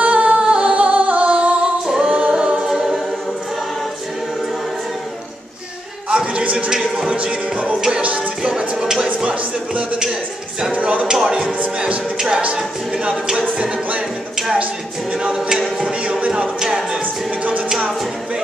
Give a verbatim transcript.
I could use a dream or a genie or a wish to go back to a place much simpler than this. Cause after all the partying, the smashing, the crashing, and all the glitz and the glam and the fashion, and all the pandemonium and all the madness, there comes a time for you.